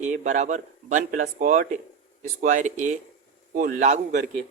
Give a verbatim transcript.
ए बराबर one plus cot square ए को लागू करके